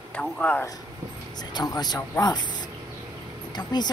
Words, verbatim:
don't go, don't go so rough. Don't be so